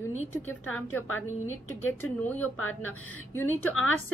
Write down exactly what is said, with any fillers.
You need to give time to your partner. You need to get to know your partner. You need to ask